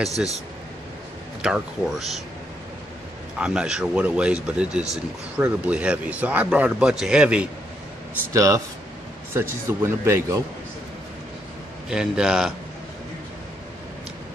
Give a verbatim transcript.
Has this dark horse. I'm not sure what it weighs, but it is incredibly heavy. So I brought a bunch of heavy stuff, such as the Winnebago, and uh,